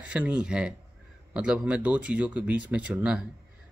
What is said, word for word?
option ही है, मतलब हमें दो चीज़ों के बीच में चुनना है,